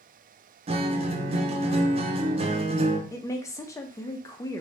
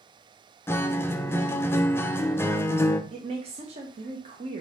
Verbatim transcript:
It makes such a very queer